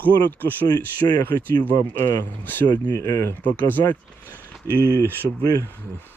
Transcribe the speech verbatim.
коротко, що, що я хотів вам е, сьогодні е, показати, і щоб ви